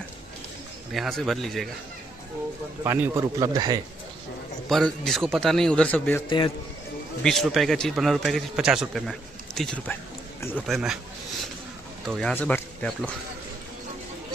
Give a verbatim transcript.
यहाँ से भर लीजिएगा। पानी ऊपर उपलब्ध है, पर जिसको पता नहीं उधर से बेचते हैं बीस रुपए का चीज़, पंद्रह रुपए की चीज़ पचास रुपए में, तीस रुपए रुपए में। तो यहाँ से भरते हैं आप लोग।